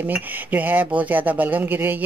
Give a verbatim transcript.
में जो है बहुत ज़्यादा बलगम गिर रही है।